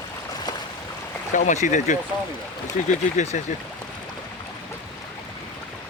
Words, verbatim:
Zeg allemaal, zie je dit? Zie je, zie je, zie je.